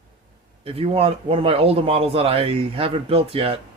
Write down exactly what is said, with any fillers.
If you want one of my older models that I haven't built yet,